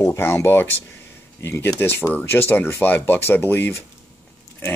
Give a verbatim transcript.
four pound box. You can get this for just under five bucks, I believe.